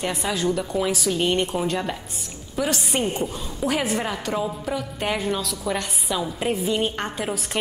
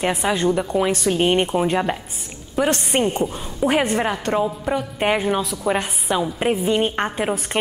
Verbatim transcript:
ter essa ajuda com a insulina e com o diabetes. Número cinco. O resveratrol protege o nosso coração, previne aterosclerose.